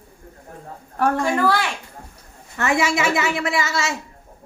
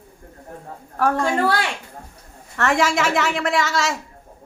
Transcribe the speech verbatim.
อะไรด้วยอ่ะยังยังยังยังไม่ได้ล้างอะไร